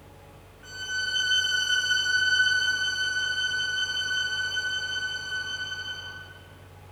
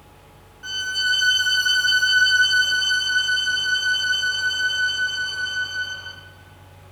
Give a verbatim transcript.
(no speech)